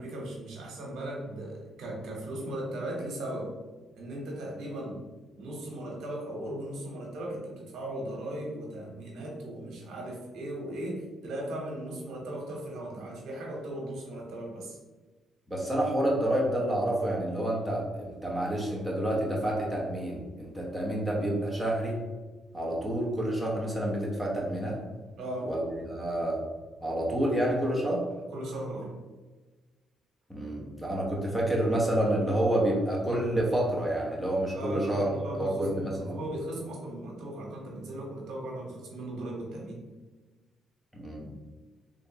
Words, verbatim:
امريكا مش مش احسن بلد ك- كفلوس مرتبات لسبب ان انت تقريبا نص مرتبك او قرب نص مرتبك انت بتدفعه ضرائب وتأمينات ومش عارف ايه وايه، تلاقي بقى من نص مرتبك طار في الهوا، انت ما عملتش بيه حاجه وبتقبض نص مرتبك بس. بس انا حوار الضرايب ده اللي اعرفه، يعني اللي هو انت انت معلش انت دلوقتي دفعت تأمين، انت التأمين ده بيبقى شهري على طول كل شهر مثلا بتدفع تأمينات، اه، ولا على طول يعني كل شهر؟ كل شهر اه. مم. لا انا كنت فاكر مثلا اللي هو بيبقى كل فترة، يعني اللي هو مش لا كل لا لا شهر، لا اللي لا هو كل خصم، مثلا. هو بيتخصم اصلا من مرتبك على طول، انت بينزل لك مرتبك بعد ما بتخصم منه الضرايب والتأمين. مم.